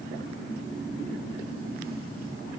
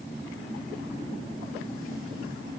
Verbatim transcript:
(no speech)